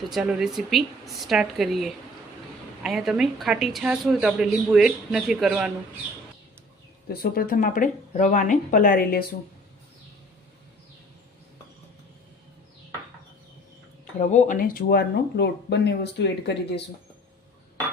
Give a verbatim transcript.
તો ચાલો recipe start કરીએ। અહીંયા તમે ખાટી છાશ હોય તો આપણે લીંબુ એડ નથી કરવાનું। તો સૌપ્રથમ આપણે રવાને પલાળી લેશું। રવો અને જુવારનો લોટ બંને વસ્તુ એડ કરી દેશું।